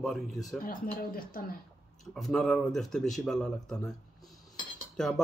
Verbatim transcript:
বাড়ি গেছে আর আপনারাও দেখতা না আপনারাও দেখতে বেশি ভালো লাগতা না।